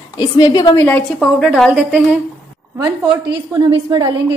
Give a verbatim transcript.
इसमें भी अब हम इलायची पाउडर डाल देते हैं। वन फोर टी स्पून हम इसमें डालेंगे